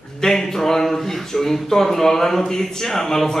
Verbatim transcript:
dentro la notizia o intorno alla notizia, ma lo